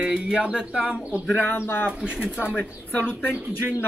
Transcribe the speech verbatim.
Jadę tam od rana, poświęcamy caluteńki dzień na